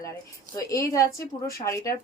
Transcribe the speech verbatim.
তো এই যাচ্ছে পুরো শাড়িটার